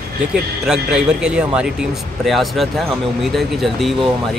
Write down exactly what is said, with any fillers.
देखिए, truck driver के लिए हमारी टीम प्रयासरत है। हमें उम्मीद है कि जल्दी ही वो हमारी